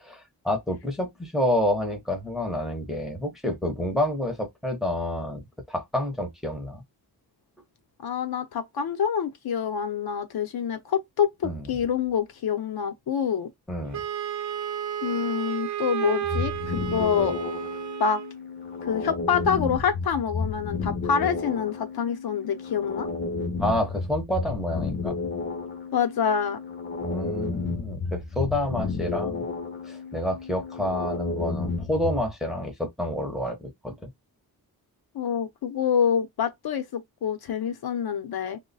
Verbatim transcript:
아, 또 푸셔푸셔 하니까 생각나는 게 혹시 그 문방구에서 팔던 그 닭강정 기억나? 아, 나 닭강정은 기억 안 나. 대신에 컵떡볶이 응, 이런 거 기억나고, 응, 음, 또 뭐지? 그거, 막, 그 혓바닥으로 핥아 먹으면은 다 파래지는 사탕 있었는데 기억나? 아, 그 손바닥 모양인가? 맞아. 음, 그 소다 맛이랑 내가 기억하는 거는 포도 맛이랑 있었던 걸로 알고 있거든. 어, 그거 맛도 있었고 재밌었는데.